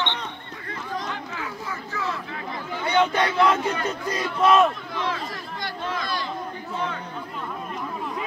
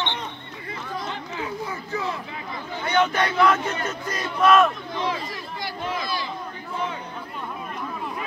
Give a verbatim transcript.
Hey, Dave, get the team, ball!